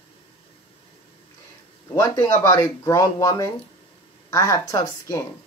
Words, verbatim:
One thing about a grown woman, I have tough skin.